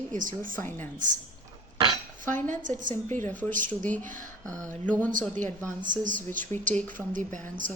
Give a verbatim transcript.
is your finance. Finance, it simply refers to the uh, loans or the advances which we take from the banks or